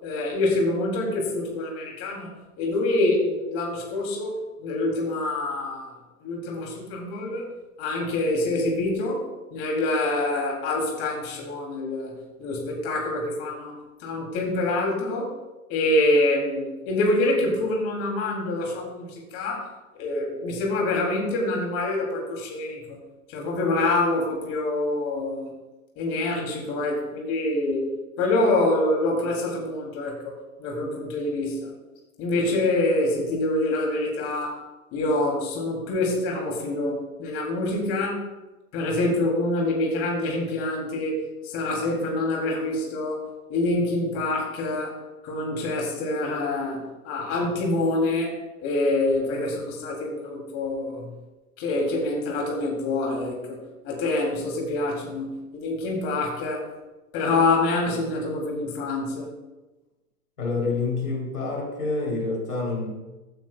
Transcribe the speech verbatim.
Eh, io seguo molto anche il football americano e lui l'anno scorso, nell'ultima l'ultimo Super Bowl, ha anche, si è esibito nel uh, halftime show, nel, nello spettacolo che fanno tra un tempo e l'altro, e, e devo dire che pur non amando la sua musica, eh, mi sembra veramente un animale da palcoscenico, cioè proprio bravo, proprio energico, ecco, quindi quello l'ho apprezzato molto, ecco, da quel punto di vista. Invece, se ti devo dire la verità, io sono più esterofilo nella musica. Per esempio, uno dei miei grandi rimpianti sarà sempre non aver visto i Linkin Park con Chester uh, al timone, eh, perché sono stati un gruppo che, che mi è entrato nel cuore, ecco. A te non so se piacciono i Linkin Park, però a me hanno segnato proprio l'infanzia. Allora, i Linkin Park in realtà non,